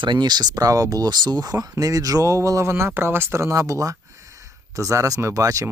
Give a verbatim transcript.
Раніше справа було сухо, не віджовувала вона, права сторона була. То зараз ми бачимо